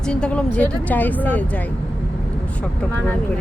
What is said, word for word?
চিন্তা করলাম যেহেতু চাইছে যাই শখটা পূরণ করি।